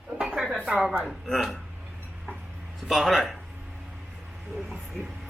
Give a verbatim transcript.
นี่ใครจะต่อไปอ่าจะต่อเท่าไหร่